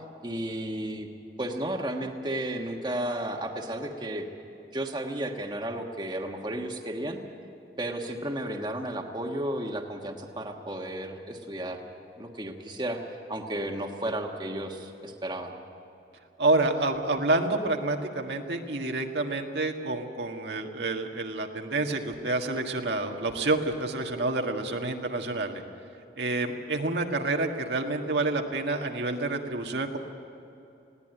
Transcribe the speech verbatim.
Y pues no, realmente nunca, a pesar de que yo sabía que no era lo que a lo mejor ellos querían, pero siempre me brindaron el apoyo y la confianza para poder estudiar lo que yo quisiera, aunque no fuera lo que ellos esperaban. Ahora, hab- hablando pragmáticamente y directamente con, con el- el- el- la tendencia que usted ha seleccionado, la opción que usted ha seleccionado de relaciones internacionales, eh, es una carrera que realmente vale la pena a nivel de retribución